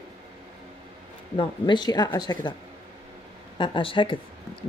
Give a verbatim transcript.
نو ماشي أش هكذا، أش هكذا.